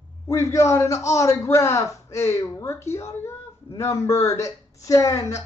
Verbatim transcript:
We've got an autograph, a rookie autograph, numbered ten